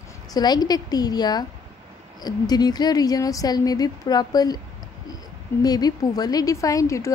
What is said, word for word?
So like bacteria, the nuclear region of cell may be proper may be poorly defined due to